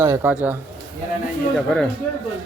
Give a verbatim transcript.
કાચા ઘરે